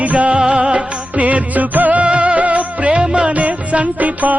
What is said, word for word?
నేర్చుకో ప్రేమనే సంటిపా